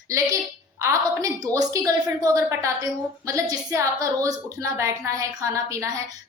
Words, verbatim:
लेकिन आप अपने दोस्त की गर्लफ्रेंड को अगर पटाते हो, मतलब जिससे आपका रोज उठना बैठना है, खाना पीना है,